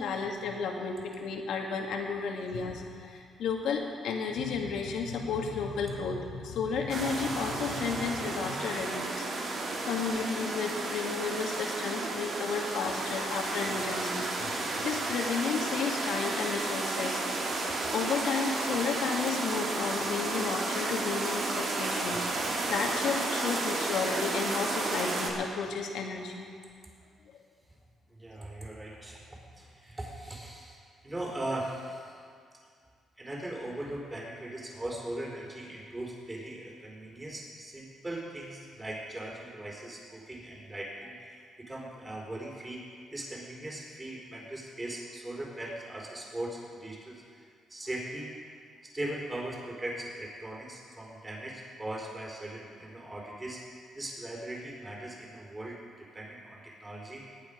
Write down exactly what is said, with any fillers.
balanced development between urban and rural areas. Local energy generation supports local growth. Solar energy also strengthens disaster resilience. Communities with renewable systems recover faster after emergencies. This resilience saves time and resources. Over time, solar panels move from basic option to basic fixation. That shift shows maturity in how society approaches energy. Yeah, you're right. You know, uh, another overlooked benefit is how solar energy improves daily uh, convenience. Simple things like charging devices, cooking, and lighting become uh, worry-free. This convenience-free mental space, solar panels also supports digital safety. Stable powers protects electronics from damage caused by sudden you know, outages. This reliability matters in a world dependent on technology.